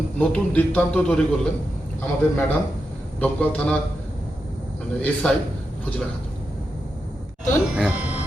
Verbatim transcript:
নতুন দৃষ্টান্ত তৈরি করলেন আমাদের ম্যাডাম ডোমকল থানার মানে এসআই ফজিলা খাতুন।